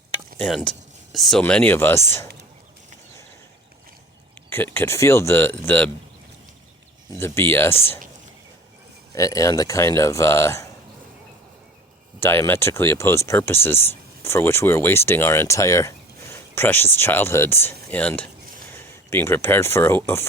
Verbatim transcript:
And so many of us could could feel the the the B S and the kind of uh, diametrically opposed purposes for which we were wasting our entire precious childhoods and being prepared for a,